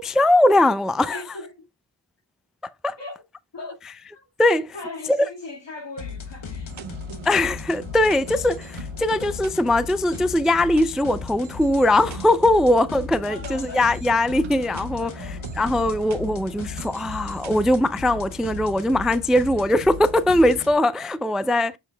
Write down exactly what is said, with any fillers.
漂亮了。对，那你心情太过愉快。对，就是这个就是什么，就是就是压力使我头秃，然后我可能就是压压力，然后然后我我我就说啊，我就马上我听了之后，我就马上接住，我就说没错，我在